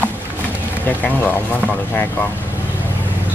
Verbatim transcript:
Chắc cắn lộn quá, còn được hai con.